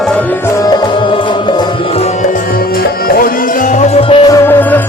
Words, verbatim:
(no speech)